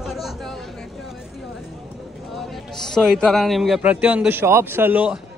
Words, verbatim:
so ಈ ತರ ನಿಮ್ಗೆ ಪ್ರತಿಯೊಂದು ಶಾಪ್ಸ್ ಅಲ್ಲೂ